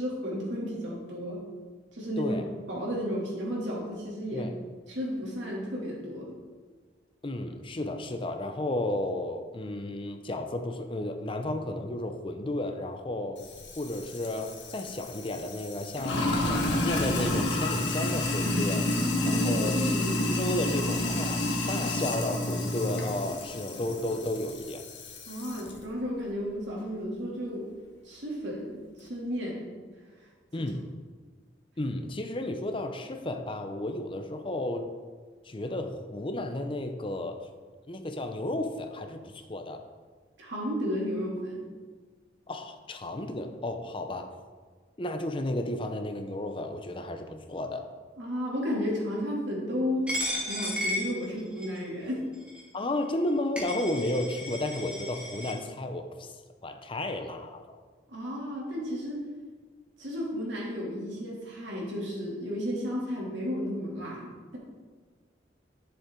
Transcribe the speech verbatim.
吃馄饨比较多，就是那种对薄的那种皮，然后饺子其实也对。吃的不算特别多。嗯，是的，是的，然后嗯，饺子不是，呃，南方可能就是馄饨，然后或者是再小一点的那个，像面的那种千里香的馄饨，然后苏州的这种大大馅儿的馄饨，哦，是都都都有一点。啊，主要是我感觉我们早上有的时候就吃粉、吃面这种。嗯。嗯，其实你说到吃粉吧，我有的时候觉得湖南的那个那个叫牛肉粉还是不错的。常德牛肉粉。哦，常德哦，好吧，那就是那个地方的那个牛肉粉，我觉得还是不错的。啊，我感觉长沙粉都挺好吃，因为我是湖南人。啊，真的吗？然后我没有吃过，但是我觉得湖南菜我不喜欢，太辣了。啊，但其实其实湖南有一些菜就是有一些湘菜没有那么辣。